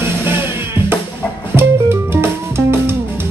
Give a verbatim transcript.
(no speech)